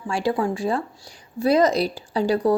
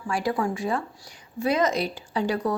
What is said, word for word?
mitochondria, where it undergoes